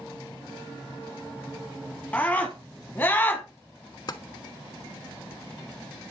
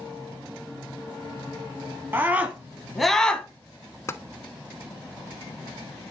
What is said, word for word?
Ah! Ah!